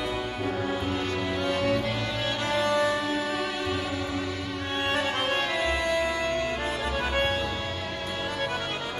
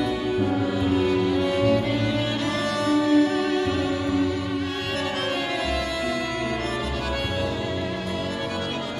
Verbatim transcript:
(no speech)